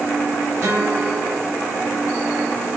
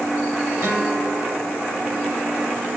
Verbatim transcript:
(no speech)